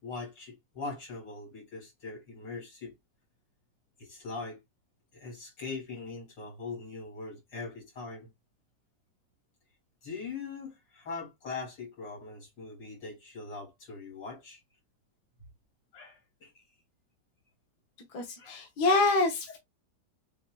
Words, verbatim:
watch watchable because they're immersive. It's like escaping into a whole new world every time. Do you have classic romance movie that you love to rewatch? Because yes,